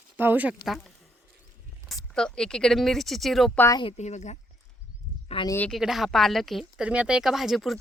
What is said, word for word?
पाहू शकता मस्त एकीकडे मिरचीची रोपं आहेत हे बघा आणि एकीकडे हा पालक आहे. तर मी आता एका भाजीपुरतं